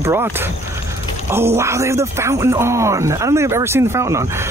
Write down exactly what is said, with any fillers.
brought. Oh wow, they have the fountain on. I don't think I've ever seen the fountain on.